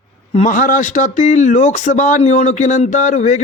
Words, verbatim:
महाराष्ट्रातील लोकसभा निवडणुकीनंतर वेग